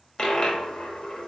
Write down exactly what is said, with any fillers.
(no speech)